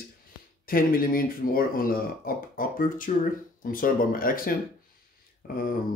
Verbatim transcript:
ten millimeters more on the up aperture. I'm sorry about my accent. Um,